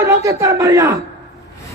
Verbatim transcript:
no que estar mareado.